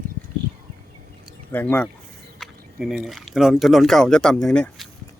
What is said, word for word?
แรงมากนี่นี่ถนนถนนเก่าจะต่ำอย่างนี้